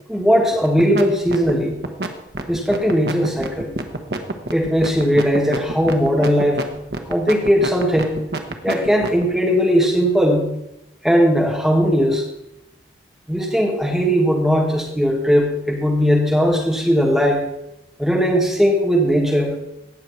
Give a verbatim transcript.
What's available seasonally, respecting nature's cycle. It makes you realize that how modern life complicates something that can incredibly simple and harmonious. Visiting Aheri would not just be a trip, it would be a chance to see the life run in sync with nature